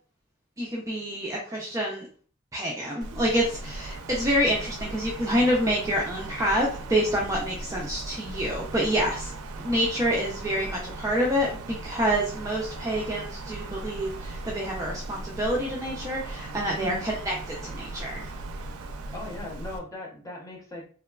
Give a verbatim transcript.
you can be a Christian pagan. Like, it's it's very interesting because you can kind of make your own path based on what makes sense to you. But yes, nature is very much a part of it because most pagans do believe that they have a responsibility to nature and that they are connected to nature. Oh yeah, no, that that makes like